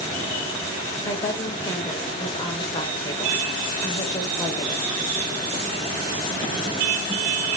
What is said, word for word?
By setting standards that are respectable and that don't violate